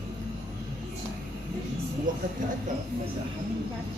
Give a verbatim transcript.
وقد تأثر مساحة